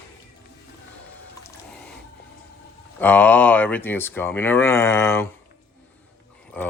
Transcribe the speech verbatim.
Oh, everything is coming around.